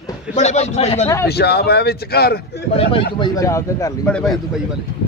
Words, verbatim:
बड़े भाई दुबई वाले पेशाब है विच घर बड़े भाई दुबई वाले आप कर ली बड़े भाई दुबई वाले